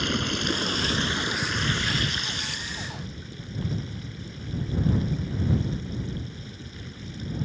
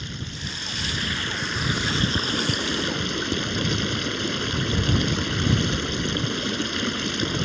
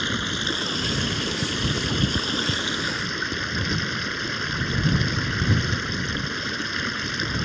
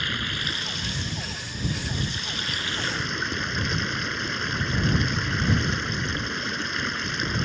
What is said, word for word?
(no speech)